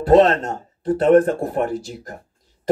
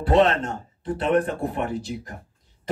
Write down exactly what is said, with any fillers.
Bwana tutaweza kufarijika.